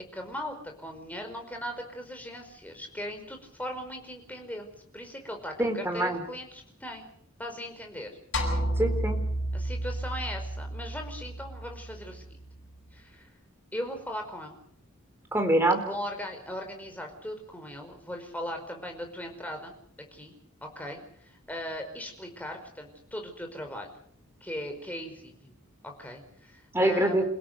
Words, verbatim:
É que a malta com dinheiro não quer nada com as agências, querem tudo de forma muito independente. Por isso é que ele está com sim, a carteira também. de clientes que tem. Estás a entender? Sim, sim. A situação é essa. Mas vamos, então, vamos fazer o seguinte. Eu vou falar com ele. Combinado. Vou orga- organizar tudo com ele. Vou-lhe falar também da tua entrada aqui, ok? Uh, e explicar, portanto, todo o teu trabalho, que é, que é exímio, ok? Eu agradeço